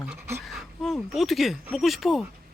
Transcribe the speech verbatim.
어, 뭐 어떡해. 먹고 싶어.